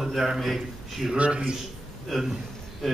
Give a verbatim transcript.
En daarmee chirurgisch een